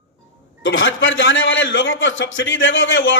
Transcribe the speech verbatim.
तुम हज पर जाने वाले लोगों को सब्सिडी दोगे, वो